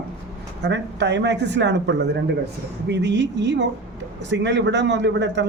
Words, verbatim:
കാരണം ടൈം ആക്സിസിലാണ് ഇപ്പോൾ ഉള്ളത് രണ്ട് കഴ്സർ. അപ്പോൾ ഇത് ഈ ഈ സിഗ്നൽ ഇവിടെ മുതൽ ഇവിടെ എത്താൻ